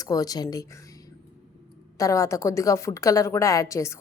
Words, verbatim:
చేసుకోవచ్చండి. తర్వాత కొద్దిగా ఫుడ్ కలర్ కూడా యాడ్ చేసుకో